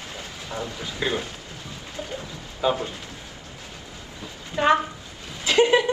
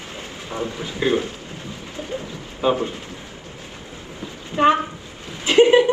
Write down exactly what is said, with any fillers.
Push. Kiri. Ah, push. Stop.